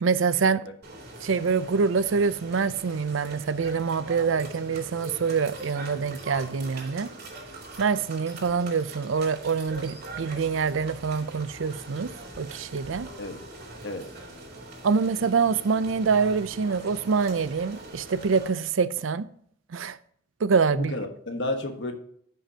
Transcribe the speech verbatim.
Mesela sen şey böyle gururla söylüyorsun, Mersinliyim ben, mesela biriyle muhabbet ederken biri sana soruyor, yanına denk geldiğim yani. Mersinliyim falan diyorsun. Ora- oranın bil- bildiğin yerlerini falan konuşuyorsunuz o kişiyle. Evet. Evet. Ama mesela ben Osmaniye'ye dair öyle bir şeyim yok. Osmaniyeliyim. İşte plakası seksen. Bu kadar Bu bil. kadar. Ben daha çok böyle